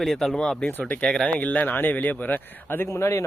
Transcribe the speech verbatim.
வெளியே தள்ளணுமா அப்படின்னு சொல்லிட்டு கேட்குறாங்க. இல்லை நானே வெளியே போகிறேன். அதுக்கு முன்னாடி